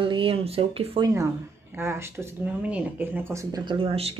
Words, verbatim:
Ali, eu não sei o que foi, não. A astúcia do meu menino. Aquele negócio branco ali, eu acho que